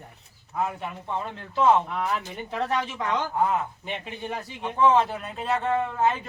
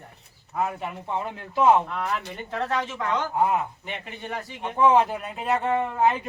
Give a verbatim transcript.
હાલ તાર હું પાવડો મેલતો આવું. હા મેલીને તરત આવજો પાવો. હા નેકડી જલાસી કે કોઈ વાંધો નહીં કે આવી